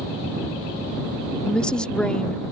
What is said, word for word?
Missus Brain.